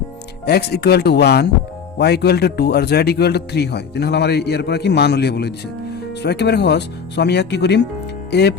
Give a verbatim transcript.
x equal to one y equal to two are z equal to three হয় তেনেহ'লে আমাৰ ইয়াৰ পৰা কি মান উলিয়াবলৈ দিছে সো একেবাৰে সহজ সো আমি ইয়াক কি কৰিম a